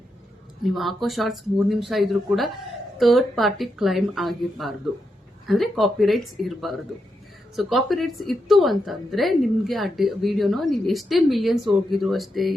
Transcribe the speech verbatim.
ನೀವು ಹಾಕೋ ಶಾರ್ಟ್ಸ್ ಮೂರು ನಿಮಿಷ ಇದ್ರೂ ಕೂಡ ಥರ್ಡ್ ಪಾರ್ಟಿ ಕ್ಲೈಮ್ ಆಗಿರಬಾರ್ದು, ಅಂದರೆ ಕಾಪಿರೈಟ್ಸ್ ಇರಬಾರ್ದು. ಸೊ ಕಾಪಿರೈಟ್ಸ್ ಇತ್ತು ಅಂತಂದರೆ ನಿಮಗೆ ಆ ವಿಡಿಯೋನ ನೀವು ಎಷ್ಟೇ ಮಿಲಿಯನ್ಸ್ ಹೋಗಿದ್ರು ಅಷ್ಟೇ,